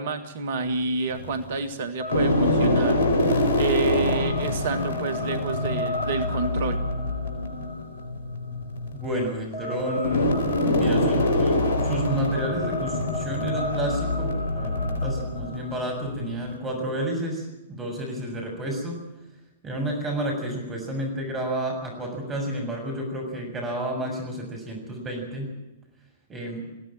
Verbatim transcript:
máxima y a cuánta distancia puede funcionar eh, estando pues lejos de, del control. Bueno, el dron, mira, sus, sus materiales de construcción eran plástico, plástico más bien barato, tenía cuatro hélices, dos hélices de repuesto. Era una cámara que supuestamente graba a cuatro K, sin embargo yo creo que graba máximo setecientos veinte. Eh,